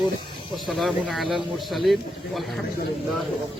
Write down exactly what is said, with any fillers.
ওয়া সালামুন আলাল মুরসালিন ওয়ালহামদুলিল্লাহি।